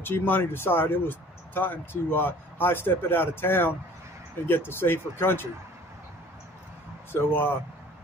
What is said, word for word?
G-Money decided it was time to uh, high step it out of town and get to safer country. So uh,